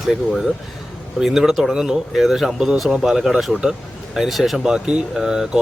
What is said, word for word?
ലേക്ക് പോയത്. അപ്പോൾ ഇന്നിവിടെ തുടങ്ങുന്നു. ഏകദേശം അമ്പത് ദിവസത്തോളം പാലക്കാട് ഷൂട്ട്. അതിനുശേഷം ബാക്കി